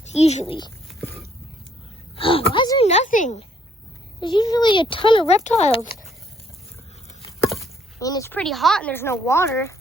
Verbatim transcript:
Usually. Why is there nothing? There's usually a ton of reptiles. I mean, it's pretty hot and there's no water.